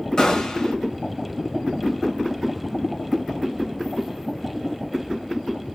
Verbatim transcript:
(no speech)